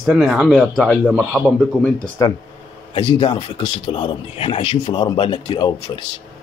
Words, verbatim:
استنى يا عم يا بتاع مرحبا بكم، انت استنى. عايزين نعرف ايه قصه الهرم دي؟ احنا عايشين في الهرم بقالنا كتير قوي بفارس.